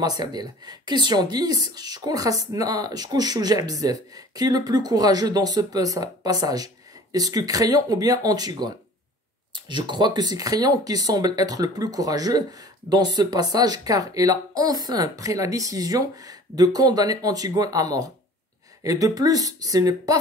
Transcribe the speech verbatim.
المصير ديالها. كيسيون ديس شكون خاصنا شكون الشجاع بزاف كي لو بلو كوراجو دون سو باساج اسكو كريون ou bien Antigone. Je crois que c'est Créon qui semble être le plus courageux dans ce passage car il a enfin pris la décision de condamner Antigone à mort. Et de plus, ce n'est pas